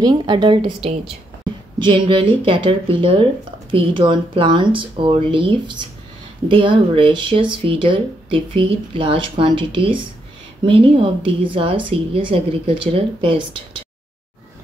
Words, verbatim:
During adult stage. Generally, caterpillar feed on plants or leaves. They are voracious feeder. They feed large quantities. Many of these are serious agricultural pests.